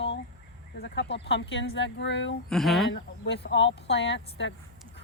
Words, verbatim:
There's a couple of pumpkins that grew, mm-hmm. and with all plants that